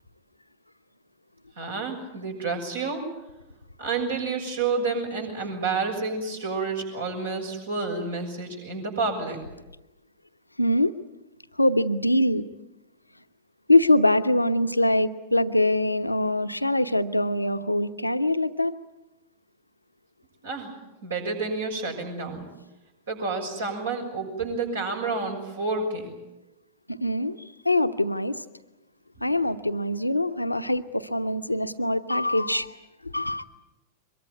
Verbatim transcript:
Huh? They trust you until you show them an embarrassing storage almost full message in the public. Ah, better than you're shutting down because someone opened the camera on four K.